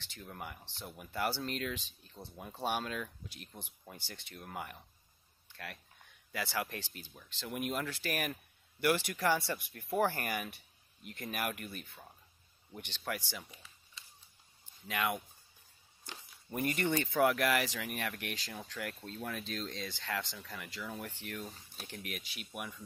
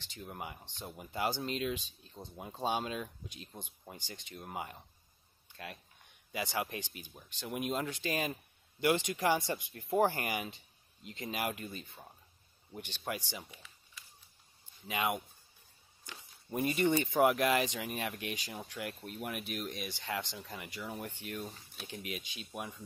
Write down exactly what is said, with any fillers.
two of a mile. So one thousand meters equals one kilometer, which equals zero point six two of a mile. Okay? That's how pace speeds work. So when you understand those two concepts beforehand, you can now do leapfrog, which is quite simple. Now, when you do leapfrog, guys, or any navigational trick, what you want to do is have some kind of journal with you. It can be a cheap one from